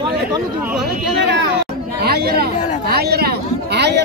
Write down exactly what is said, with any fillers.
ஆயிரம் ஆயிரம் ஆயிரம்